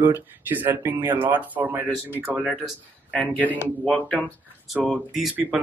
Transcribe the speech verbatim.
good. She's helping me a lot for my resume, cover letters, and getting work done. So these people